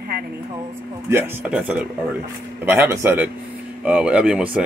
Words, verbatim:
Had any holes poked? Yes, I think I said it already. If I haven't said it, uh, what Evian was saying.